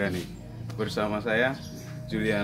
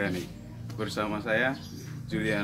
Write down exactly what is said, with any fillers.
Bersama saya Julian